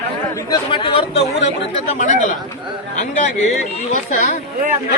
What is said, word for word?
Business ಮಾಡ್ತೀವಿ ಹೊರತು ಊರ ಅಭಿವೃದ್ಧಿ ಅಂತ ಮಾಡಂಗಿಲ್ಲ. ಹಂಗಾಗಿ ಈ ವರ್ಷ